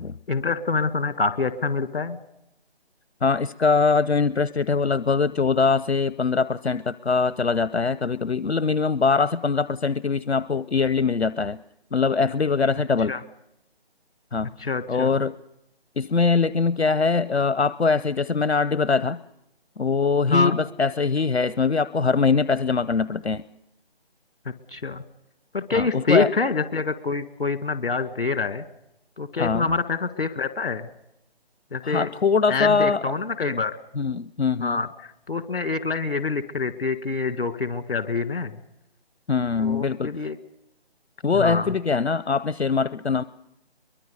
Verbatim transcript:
Interest तो मैंने सुना है काफी अच्छा मिलता है। हाँ, इसका जो इंटरेस्ट रेट है वो लगभग चौदह से पंद्रह परसेंट तक का चला जाता है। कभी कभी मतलब मिनिमम बारह से पंद्रह परसेंट के बीच में आपको ईयरली मिल जाता है, मतलब एफडी वगैरह से डबल। अच्छा हाँ। अच्छा अच्छा। और इसमें लेकिन क्या है, अ, आपको ऐसे जैसे मैंने आरडी बताया था, वो ही हाँ। बस ऐसे ही है। इसमें भी आपको हर महीने पैसे जमा करने पड़ते हैं। अच्छा, पर क्या हाँ ये उसको सेफ है? जैसे अगर कोई कोई इतना ब्याज दे रहा है तो क्या इसमें हाँ हमारा पैसा सेफ रहता है? जैसे हाँ थोड़ा सा। ऐड देखता हूँ ना मैं कई बार। हम्म हम्म हम्म हाँ, तो उसमें एक लाइन ये भी लिखी रहती है कि ये जोखिमों के अधीन है। तो हम्म बिल्कुल। फिर ये, वो हाँ एक्चुअली क्या है ना, आपने शेयर मार्केट का नाम